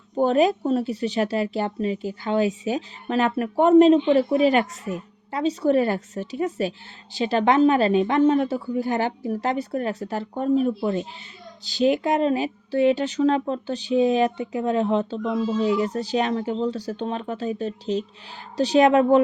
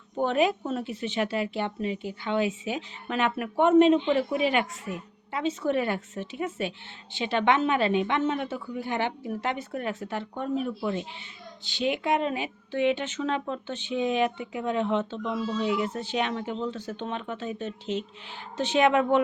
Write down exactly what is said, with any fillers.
পরে কোনো কিছুর সাথে আর কি আপনাকে খাওয়াইছে, মানে আপনার কর্মের উপরে করে রাখছে, তাবিজ করে রাখছে, ঠিক আছে। সেটা বান মারা নেই, বান মারা তো খুবই খারাপ, কিন্তু তাবিজ করে রাখছে তার কর্মের উপরে। সে কারণে তো এটা শোনার পর তো সে একেবারে হতভম্ব হয়ে গেছে। সে আমাকে বলতেছে তোমার কথাই তো ঠিক। তো সে আবার বল